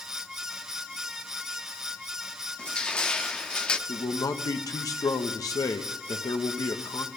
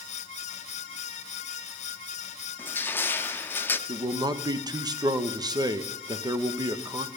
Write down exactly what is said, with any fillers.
It will not be too strong to say that there will be a con